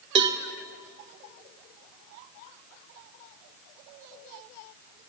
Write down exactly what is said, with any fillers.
(no speech)